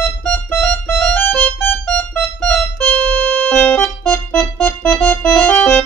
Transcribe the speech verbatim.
(no speech)